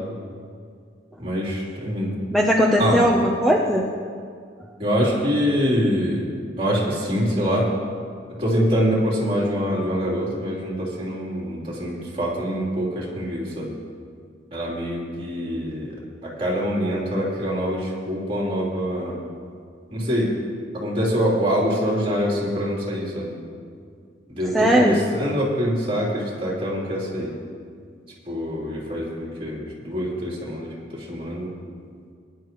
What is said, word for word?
Mas tem- Mas aconteceu ah, alguma coisa? eu acho que eu acho que sim, sei lá. Eu tô tentando me aproximar de uma, de uma garota, mas não tá sendo, não tá sendo de fato nem um pouco respondido, sabe? Ela meio que a cada momento ela cria uma nova desculpa, uma nova. Não sei, acontece algo algo extraordinário assim para não sair, sabe? Daí eu tô Sério? começando a pensar, a acreditar que ela não quer sair. Tipo, já faz o quê? Uns duas ou três semanas que eu tô chamando.